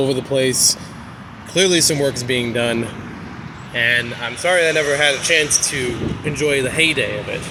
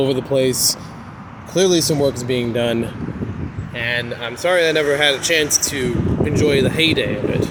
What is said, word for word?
over the place. Clearly some work is being done, and I'm sorry I never had a chance to enjoy the heyday of it.